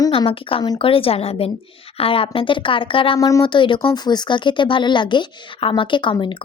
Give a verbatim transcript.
আমাকে কমেন্ট করে জানাবেন। আর আপনাদের কার কার আমার মতো এরকম ফুচকা খেতে ভালো লাগে আমাকে কমেন্ট